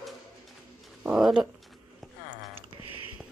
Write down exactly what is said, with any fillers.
और